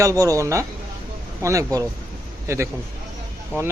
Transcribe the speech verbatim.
বিশাল বড় ওড়না, অনেক বড়। এই দেখুন